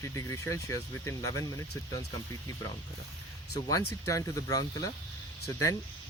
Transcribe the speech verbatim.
fifty degrees Celsius, within eleven minutes it turns completely brown color. So once it turned to the brown color, so then